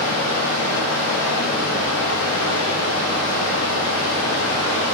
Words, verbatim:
(no speech)